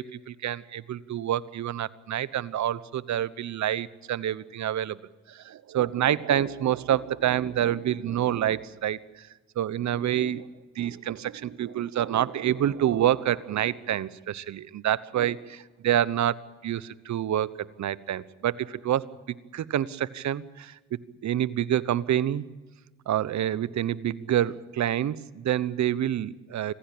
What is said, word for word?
people can able to work even at night, and also there will be lights and everything available. So at night times, most of the time there will be no lights, right? So in a way, these construction peoples are not able to work at night times especially, and that's why they are not used to work at night times. But if it was bigger construction with any bigger company, or uh, with any bigger clients, then they will uh,